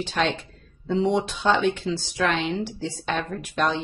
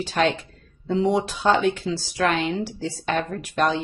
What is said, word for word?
take, the more tightly constrained this average value